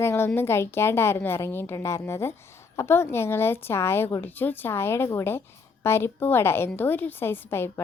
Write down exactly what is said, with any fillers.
ഞങ്ങളൊന്നും കഴിക്കാണ്ടായിരുന്നു ഇറങ്ങിയിട്ടുണ്ടായിരുന്നത്. അപ്പോൾ ഞങ്ങൾ ചായ കുടിച്ചു. ചായയുടെ കൂടെ പരിപ്പ് വട, എന്തോ ഒരു സൈസ് പരിപ്പ് വട